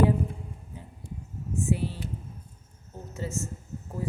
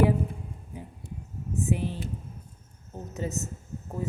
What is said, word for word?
né? Sem outras coisas